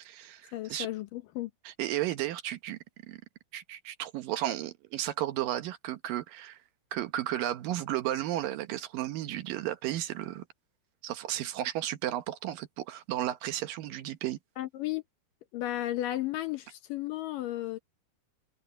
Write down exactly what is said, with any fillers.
Ça C'est sûr. ça joue beaucoup. Et et ouais, d'ailleurs, tu tu tu tu tu trouves, enfin, on, on s'accordera à dire que que que que, que la bouffe globalement, la, la gastronomie du du- d'un pays, c'est le, ça, c'est franchement super important en fait pour dans l'appréciation du dit pays. Ah oui, bah, l'Allemagne, justement.